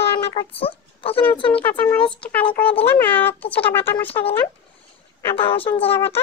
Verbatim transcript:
রান্না করছি। এখানে হচ্ছে আমি কাঁচামরিচ একটু ফালি করে দিলাম আর কিছুটা বাটা মশলা দিলাম, আদা রসুন জিরা বাটা।